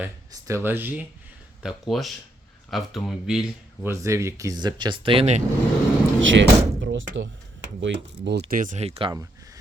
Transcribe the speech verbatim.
стелажі. Також автомобіль возив якісь запчастини чи просто болти з гайками.